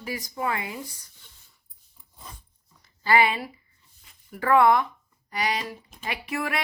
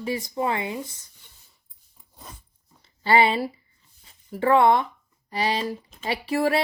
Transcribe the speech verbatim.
these points and draw an accurate